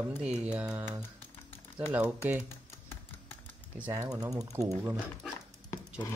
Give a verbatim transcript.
Tấm thì rất là ok, cái giá của nó một củ cơ mà.